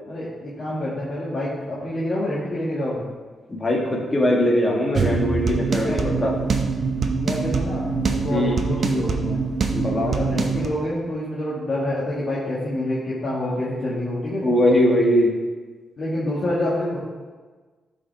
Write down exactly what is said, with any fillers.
अरे एक काम करते हैं, पहले बाइक अपनी लेके जाओ, रेंट की लेके जाओ। भाई खुद की बाइक लेके जाऊंगा मैं, रेंट वेंट की चक्कर नहीं करता। बताओ रेंट की लोगे तो इसमें थोड़ा डर रहता है कि बाइक कैसी मिले, कितना हो, कैसी चल रही हो, ठीक है। वही वही लेकिन दूसरा जो आपने